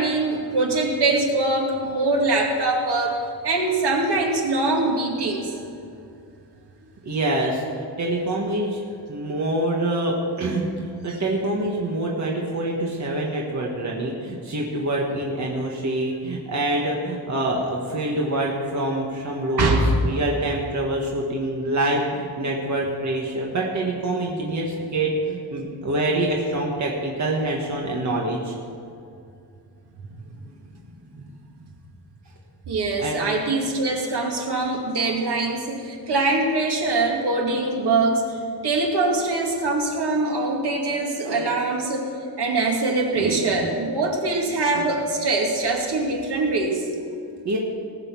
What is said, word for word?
Writing, project-based work, more laptop work, and sometimes long meetings. Yes, telecom is more uh, telecom is more twenty-four into seven network running, shift work in N O C, and uh, field work from some roles, real time troubleshooting, live network pressure. But telecom engineers get mm, very strong technical hands-on knowledge. Yes, And I T stress comes from deadlines, client pressure, coding bugs. Telecom stress comes from outages, alarms, and S L A pressure. Both fields have stress, just in different ways. yeah,